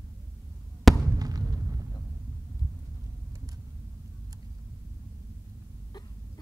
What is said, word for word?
(no speech)